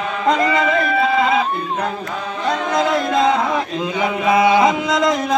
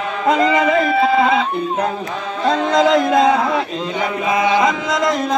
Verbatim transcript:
Allah la ilaha illallah, Allah la ilaha illallah, Allah la ilaha